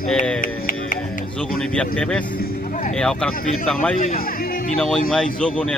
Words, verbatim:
e jogo ni dia Tebes e ao karakter mai tina oi mai jogo ni